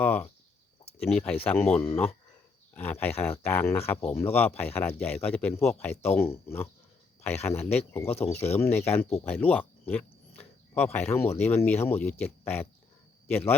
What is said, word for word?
ก็จะมีไผ่สังหม่นเนาะอ่าไผ่ขนาดกลางนะครับผมแล้วก็ไผ่ขนาดใหญ่ก็จะเป็นพวกไผ่ตรงเนาะไผ่ขนาดเล็กผมก็ส่งเสริมในการปลูกไผ่ลวกเนี้ยเพราะไผ่ทั้งหมดนี้มันมีทั้งหมดอยู่เจ็ดแปดเจ็ดร้อย